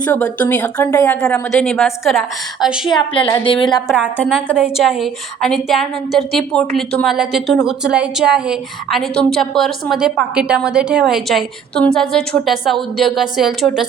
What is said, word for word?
सोबत तुम्ही अखंड या घरामध्ये निवास करा अशी आपल्याला देवीला प्रार्थना करायची आहे. आणि त्यानंतर ती पोटली तुम्हाला तिथून उचलायची आहे आणि तुमच्या पर्समध्ये पाकिटामध्ये ठेवायची आहे. तुमचा जर छोटासा उद्योग असेल, छोटंसं